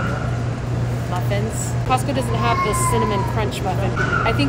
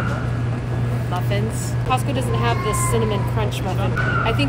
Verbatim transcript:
muffins. Costco doesn't have the cinnamon crunch muffin. I think